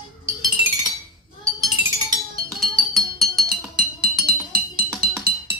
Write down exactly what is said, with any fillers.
(no speech)